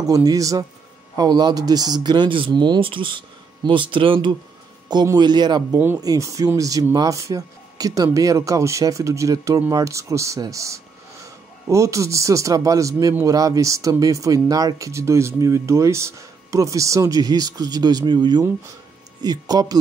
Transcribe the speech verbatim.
agoniza ao lado desses grandes monstros, mostrando como ele era bom em filmes de máfia, que também era o carro-chefe do diretor Martin Scorsese. Outros de seus trabalhos memoráveis também foi Narc de dois mil e dois, Profissão de Riscos de dois mil e um e Cop